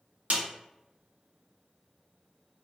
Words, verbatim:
(no speech)